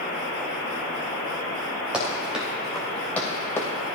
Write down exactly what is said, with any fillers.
(no speech)